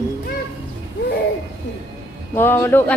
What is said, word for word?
บ่มาดู